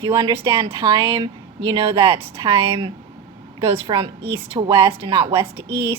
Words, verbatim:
If you understand time, you know that time goes from east to west and not west to east.